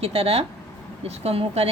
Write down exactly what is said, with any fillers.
की तरह इसको मूव करें।